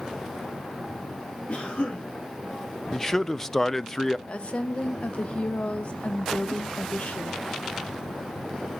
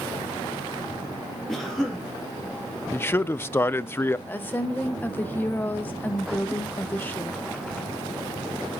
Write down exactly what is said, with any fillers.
He should have started three. Assembling of the heroes and building of the ship.